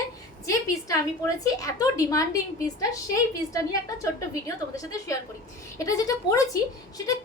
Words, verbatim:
যে পিসটা আমি পরেছি এত ডিমান্ডিং পিসটা, সেই পিসটা নিয়ে একটা ছোট্ট ভিডিও তোমাদের সাথে শেয়ার করি। এটা যেটা পরেছি সেটা